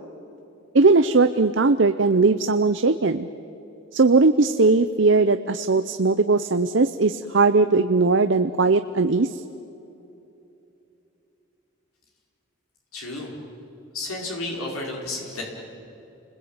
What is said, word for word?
Even a short encounter can leave someone shaken. So, wouldn't you say fear that assaults multiple senses is harder to ignore than quiet unease? True. Sensory overload is intense.